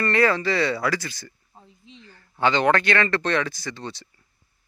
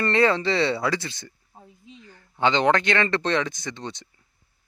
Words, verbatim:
வந்து அடிச்சிருச்சு. அதை உடைக்கிறேன்ட்டு போய் அடிச்சு செத்து போச்சு.